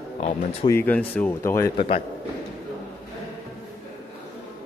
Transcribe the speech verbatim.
哦，我们初一跟十五都会拜拜。